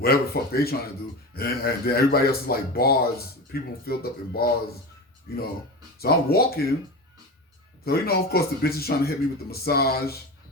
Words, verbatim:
whatever the fuck they trying to do. And, and then everybody else is like bars, people filled up in bars, you know. So I'm walking. So, you know, of course, the bitch is trying to hit me with the massage.